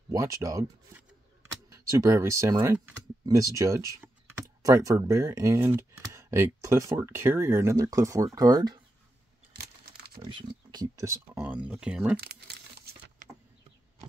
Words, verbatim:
Watchdog, Super Heavy Samurai, Misjudge, Frightford Bear, and a Cliffort Carrier, another Cliffort card. So we should keep this on the camera.